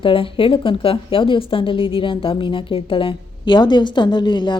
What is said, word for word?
ಹೇಳ್ತಾಳೆ. ಹೇಳು ಕನಕ, ಯಾವ ದೇವಸ್ಥಾನದಲ್ಲಿ ಇದ್ದೀರಾ ಅಂತ ಮೀನಾ ಕೇಳ್ತಾಳೆ. ಯಾವ ದೇವಸ್ಥಾನದಲ್ಲೂ ಇಲ್ಲ